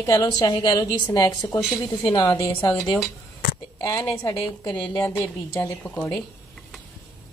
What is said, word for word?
कह लो चाहे कह लो जी स्नैक्स कुछ भी तुसीं ना दे सकदे हो। ते ऐ ने साडे करेलियां दे बीजां दे पकौड़े।